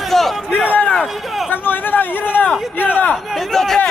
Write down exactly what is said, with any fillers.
일어나라! 장로 일어나! 일어나! 일어나!